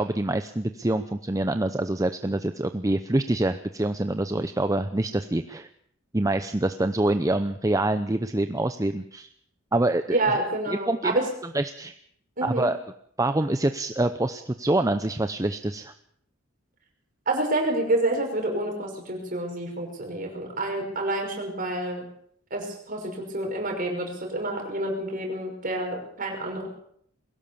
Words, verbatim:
glaube, die meisten Beziehungen funktionieren anders. Also selbst wenn das jetzt irgendwie flüchtige Beziehungen sind oder so, ich glaube nicht, dass die, die meisten das dann so in ihrem realen Liebesleben ausleben. Aber ja, äh, genau. Punkt gebe ich schon recht. Mhm. Aber warum ist jetzt äh, Prostitution an sich was Schlechtes? Also ich denke, die Gesellschaft würde ohne Prostitution nie funktionieren. Ein, allein schon, weil es Prostitution immer geben wird. Es wird immer jemanden geben, der keinen anderen